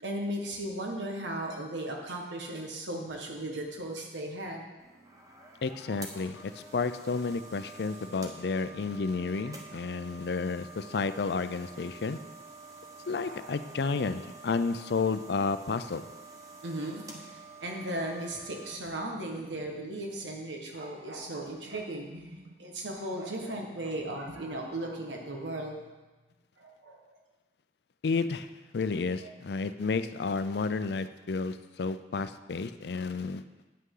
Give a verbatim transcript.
And it makes you wonder how they accomplished so much with the tools they had. Exactly. It sparks so many questions about their engineering and their societal organization. It's like a giant unsolved uh, puzzle. Mhm. And the mystic surrounding their beliefs and ritual is so intriguing. It's a whole different way of, you know, looking at the world. It really is. Uh, it makes our modern life feel so fast paced and